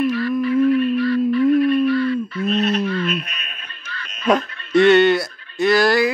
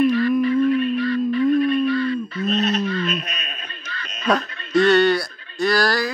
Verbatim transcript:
Hah? Iya, iya, iya.